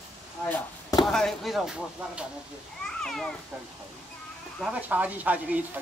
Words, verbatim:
哎呀，他还为什么不那个咱那是，还要跟锤，那个掐机掐机给一锤。